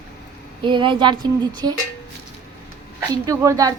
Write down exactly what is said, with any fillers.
এই গায়ে দারচিনি দিচ্ছে, চিন্টু করে দার